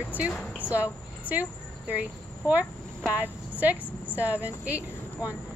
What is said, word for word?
two, slow, two, three, four, five, six, seven, eight, one.